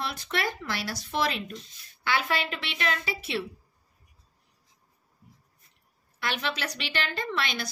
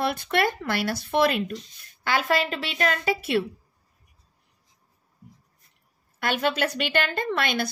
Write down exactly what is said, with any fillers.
whole square minus four into alpha into beta ante cube. Alpha plus beta ante minus